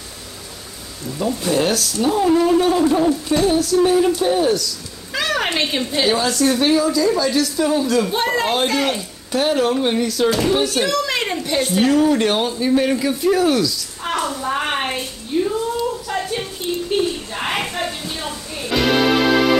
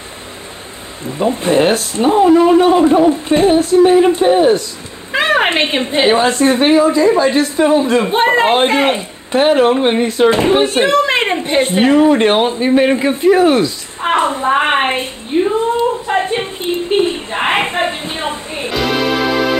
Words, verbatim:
Don't piss. No, no, no, don't piss. You made him piss. How do I make him piss? You want to see the videotape? I just filmed him. What did All I say? I do is pet him and he starts you, pissing. You made him piss. You don't. You made him confused. Oh, lie. You touch him, he pees. I touch him, he don't pee.